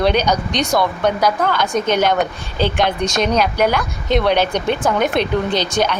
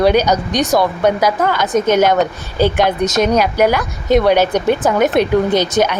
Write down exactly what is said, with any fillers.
वडे अगदी सॉफ्ट बनतात हा असे केल्यावर. एकाच दिशेने आपल्याला हे वड्याचे पीठ चांगले फेटून घ्यायचे आहे.